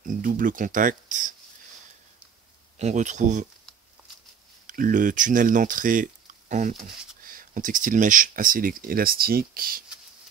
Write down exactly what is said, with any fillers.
double contact. On retrouve le tunnel d'entrée en, en textile mèche assez élastique.